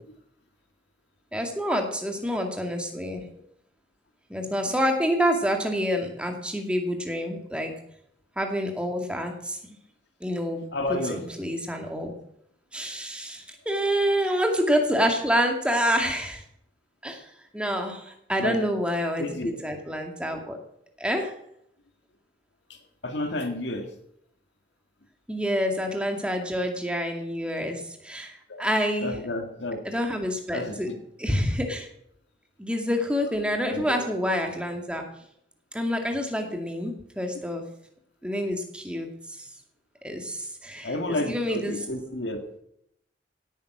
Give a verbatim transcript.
Yeah, it's not. It's not, honestly. It's not. So I think that's actually an achievable dream. Like having all that, you know, How about put in yours? place and all. Mm, I want to go to Atlanta. No, I don't know Like why I want to go waiting. to Atlanta, but eh? Atlanta in the U S. Yes, Atlanta, Georgia, in U S. That's I that I that don't have a that's a good. specific. It's a cool thing. I don't. People ask me why Atlanta. I'm like, I just like the name. First off, the name is cute. It's I even it's like giving me okay, this. okay, yeah.